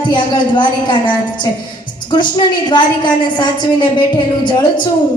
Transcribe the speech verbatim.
આગળ દ્વારિકાનાથ છે. કૃષ્ણની દ્વારિકાને સાચવીને બેઠેલું જળ છું.